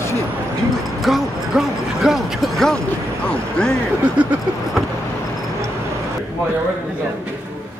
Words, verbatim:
Shit. Go, go, go, go. Oh, damn. Come on, y'all ready to go?